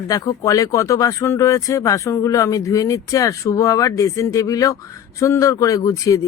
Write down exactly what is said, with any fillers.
দেখো কলে কত বাসন রয়েছে, বাসনগুলো আমি ধুয়ে নিচ্ছি। আর শুভ আবার ড্রেসিং টেবিলও সুন্দর করে গুছিয়ে দিই।